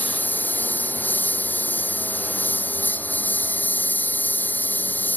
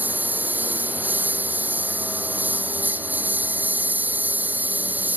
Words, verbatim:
(no speech)